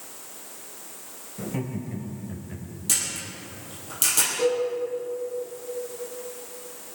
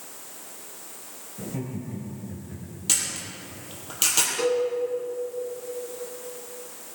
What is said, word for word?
(no speech)